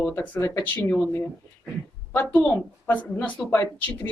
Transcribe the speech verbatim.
так сказать, подчиненные. Потом наступает четверг.